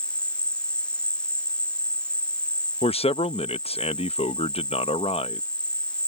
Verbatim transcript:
For several minutes, Andy Foger did not arrive.